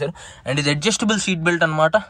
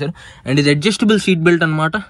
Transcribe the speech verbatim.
And ఇది adjustable seat belt అనమాట.